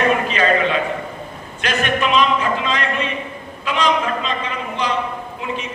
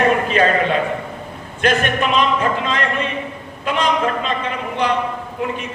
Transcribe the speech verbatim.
उनकी आइडियोलॉजी। जैसे तमाम घटनाएं हुई, तमाम घटनाक्रम हुआ, उनकी